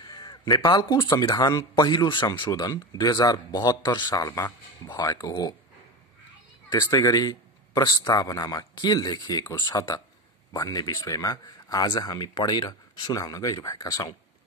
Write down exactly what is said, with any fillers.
नेपालको संविधान पहिलो संशोधन दुई हजार बहत्तर सालमा भएको हो। त्यस्तै गरी प्रस्तावनामा के लेखिएको छ त भन्ने विषयमा आज हामी पढेर सुनाउन गइरहेका छौं।